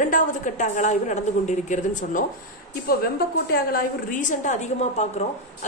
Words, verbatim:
இரண்டாவது கட்ட அகழாய்வு நடந்து கொண்டிருக்கிறதுன்னு சொன்னோம். இப்போ வெம்பக்கோட்டை அகழாய்வு ரீசெண்டா அதிகமா பாக்குறோம்.